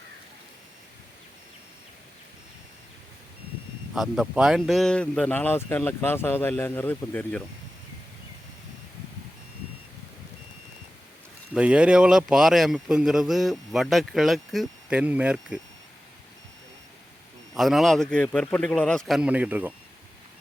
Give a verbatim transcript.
அந்த பாயிண்ட்டு இந்த நாலாவது ஸ்கேனில் கிராஸ் ஆகுதா இல்லைங்கிறது இப்போ தெரிஞ்சிடும். இந்த ஏரியாவில் பாறை அமைப்புங்கிறது வடகிழக்கு தென்மேற்கு, அதனால் அதுக்கு பெர்பெண்டிகுலராக ஸ்கேன் பண்ணிக்கிட்டு இருக்கோம்.